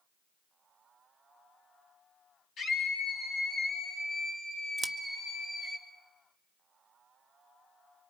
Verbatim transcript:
(no speech)